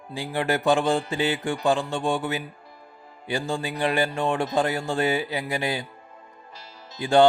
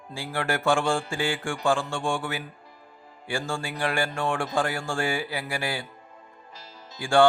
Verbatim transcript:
നിങ്ങളുടെ പർവ്വതത്തിലേക്ക് പറന്നു പോകുവിൻ എന്നു നിങ്ങൾ എന്നോട് പറയുന്നത് എങ്ങനെ? ഇതാ,